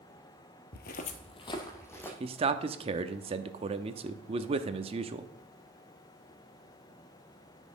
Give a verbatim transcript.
He stopped his carriage and said to Koremitsu, who was with him as usual,